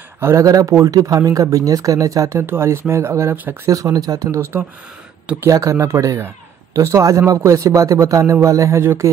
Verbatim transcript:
और अगर आप पोल्ट्री फार्मिंग का बिजनेस करना चाहते हैं तो और इसमें अगर आप सक्सेस होना चाहते हैं दोस्तों तो क्या करना पड़ेगा। दोस्तों आज हम आपको ऐसी बातें बताने वाले हैं जो कि